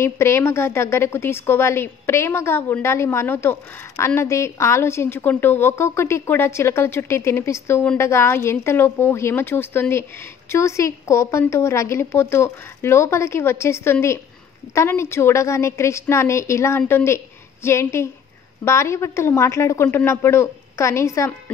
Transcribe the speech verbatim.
ప్రేమగా దగ్గరకు తీసుకోవాలి, ప్రేమగా ఉండాలి మనోతో అన్నది ఆలోచించుకుంటూ ఒక్కొక్కటి కూడా చిలకల చుట్టి తినిపిస్తూ ఉండగా ఎంతలోపు హిమ చూస్తుంది. చూసి కోపంతో రగిలిపోతూ లోపలికి వచ్చేస్తుంది. తనని చూడగానే కృష్ణని ఇలా అంటుంది, ఏంటి భార్యాభర్తలు మాట్లాడుకుంటున్నప్పుడు కనీసం